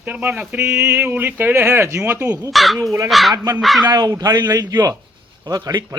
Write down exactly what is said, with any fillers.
તેમાં નકરી ઓલી કઈ હે જીવો તું શું કર્યું ઓલાને બાદ માં મૂકીને આવ્યો ઉઠાડીને લઈ ગયો હવે ઘડીક